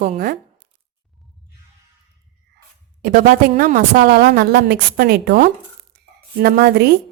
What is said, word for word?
போங்க. இப்போ பார்த்தீங்கன்னா மசாலாலாம் நல்லா மிக்ஸ் பண்ணிட்டோம். இந்த மாதிரி